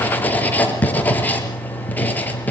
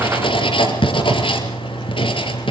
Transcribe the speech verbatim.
(no speech)